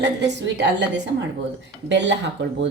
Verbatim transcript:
ಅಲ್ಲದೆ ಸ್ವೀಟ್ ಅಲ್ಲದೆ ಸಹ ಮಾಡ್ಬೋದು. ಬೆಲ್ಲ ಹಾಕ್ಕೊಳ್ಬೋದು.